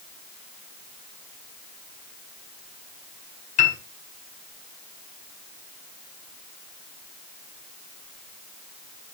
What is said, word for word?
(no speech)